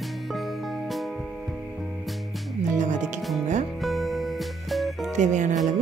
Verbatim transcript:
நல்லா வதக்கிக்கோங்க. தேவையான அளவு